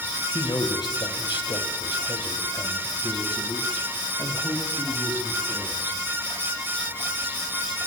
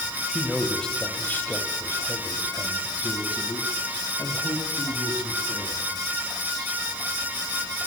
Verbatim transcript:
He noticed that her step was heavy and irresolute, and hoped he wasn't there.